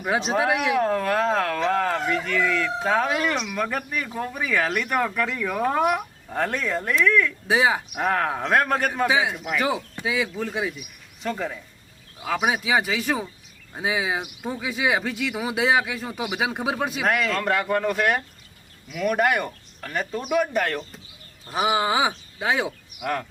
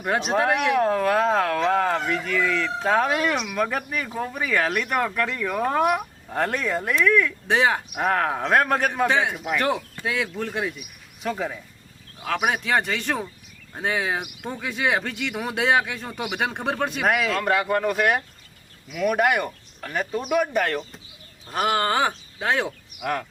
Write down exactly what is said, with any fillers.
વાહ વાહ બીજી તારી મગજની ખોપરી હલી તો કરી હો હલી હલી દયા. હા હવે મગજમાં જો તે એક ભૂલ કરી છે. શું કરે? આપણે ત્યાં જઈશું અને તું કહેશે અભિજીત હું દયા કહીશું તો બધાને ખબર પડશે. આમ રાખવાનું છે હું ડાયો અને તું દોઢ ડાયો. હા ડાયો. હા